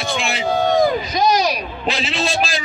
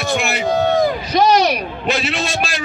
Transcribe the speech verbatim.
That's right. Shame. Well, you know what, my